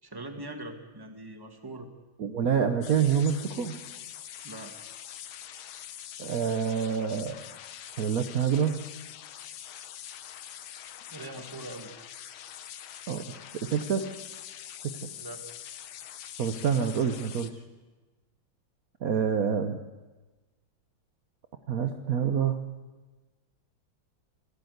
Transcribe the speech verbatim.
شلالات نياجرا يعني دي مشهورة. ولاية أمريكية نيو مكسيكو. لا. آه... شلالات نياجرا. هي مشهورة أوي. أه، تكساس. تكساس. لا. طب استنى، ما تقولش ما تقولش. آه... شلالات نياجرا.